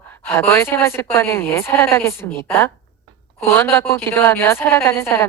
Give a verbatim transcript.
과거의 생활 습관에 의해 살아가겠습니까? 구원받고 기도하며 살아가는 사람